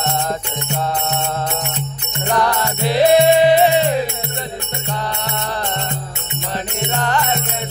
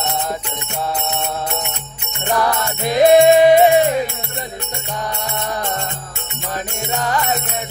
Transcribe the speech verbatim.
का राधे ललित का मन राग